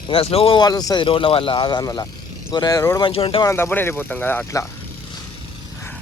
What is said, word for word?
ఇంకా స్లో పోవాల్సి వస్తుంది రోడ్ల వల్ల దానివల్ల. రోడ్డు మంచిగా ఉంటే మనం దబ్బున వెళ్ళిపోతాం కదా అట్లా.